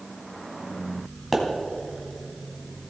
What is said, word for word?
(no speech)